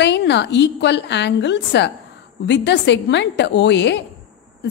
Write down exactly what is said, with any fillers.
Assign equal angles with the segment O A.